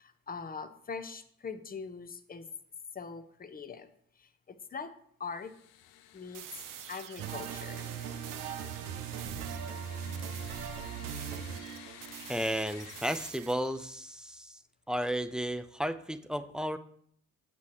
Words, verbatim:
Uh, fresh produce is so creative. It's like art meets agriculture. And festivals are the heartbeat of our